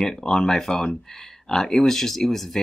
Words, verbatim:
on my phone. Uh, it was just, it was very